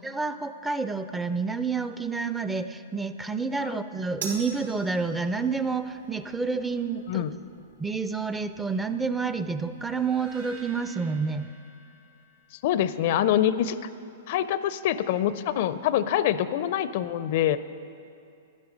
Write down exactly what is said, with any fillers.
北は北海道から南は沖縄まで、ね、カニだろうが、海ぶどうだろうが、何でも、ね、クール便とうん。冷蔵冷凍何でもありで、どっからも届きますもんね。そうですね。あの、にじかん配達指定とかももちろん多分海外どこもないと思うんで、